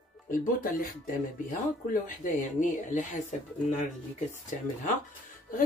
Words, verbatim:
البوطه اللي خدامه بها، كل وحده يعني على حسب النار اللي كتستعملها.